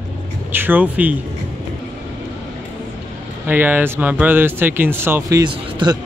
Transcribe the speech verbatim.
trophy. Hey guys, my brother's taking selfies with the